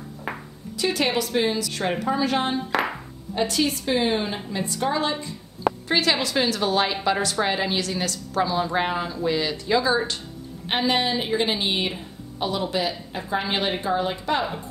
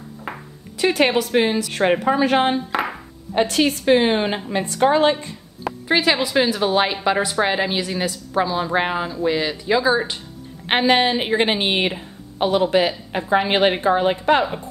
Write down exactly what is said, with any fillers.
two tablespoons shredded Parmesan, a teaspoon minced garlic, three tablespoons of a light butter spread. I'm using this Brummel and Brown with yogurt. And then you're gonna need a little bit of granulated garlic, about a